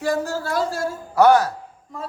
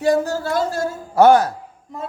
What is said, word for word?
எங்க இருந்தாலும் சரி